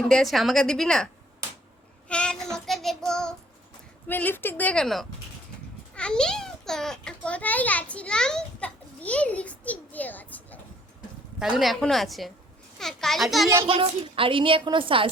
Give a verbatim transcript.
কিনতে আছে, আমাকে দিবি না? হ্যাঁ তোমাকে দেব। তুমি লিপস্টিক দিয়ে কেন? আমি কোথায় গেছিলাম দিয়ে লিপস্টিক দিয়ে গেছিলাম, তার জন্য এখনো আছে। হ্যাঁ, আর ইনি এখনো আর ইনি এখনো